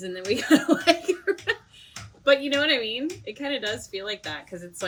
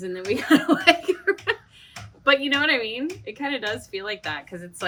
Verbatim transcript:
and then we gotta like, but you know what I mean? It kind of does feel like that because it's like